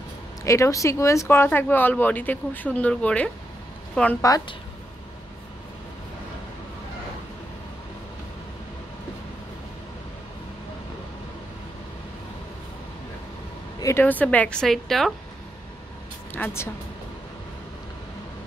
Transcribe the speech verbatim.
এটাও সিকোয়েন্স করা থাকবে অল বডিতে খুব সুন্দর করে ফ্রন্ট পার্ট। এটা হচ্ছে ব্যাক সাইডটা। আচ্ছা